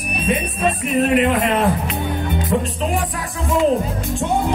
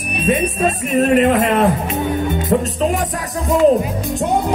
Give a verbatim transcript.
Venstre side laver her på den store saxofon.